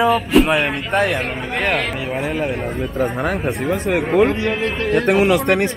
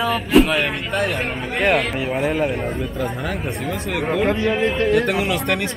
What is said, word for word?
No hay de mi talla, no me queda. Me llevaré la de las letras naranjas. Igual se ve cool. Yo tengo unos tenis